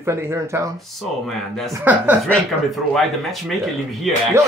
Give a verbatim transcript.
Friendly here in town? So man, that's the dream coming through, right? The matchmaker yeah. live here actually.